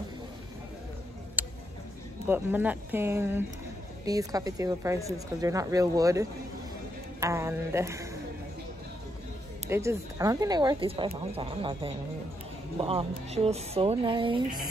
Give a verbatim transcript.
But I'm not paying these coffee table prices because they're not real wood, and they just, I don't think they're worth these prices. I'm, I'm not paying. But um she was so nice.